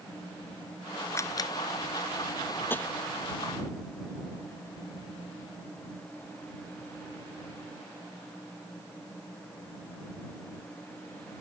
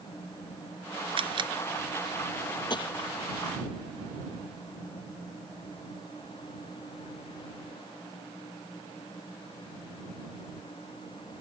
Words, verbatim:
(no speech)